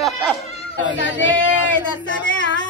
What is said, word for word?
दे दे